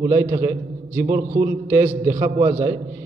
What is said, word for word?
ওলাই থাকে যিবোৰ খুন তেজ দেখা পোৱা যায়